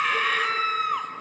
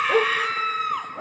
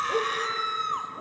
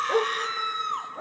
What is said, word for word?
(no speech)